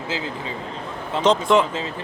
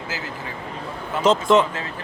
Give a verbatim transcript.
дев'ять гривень. Там тобто...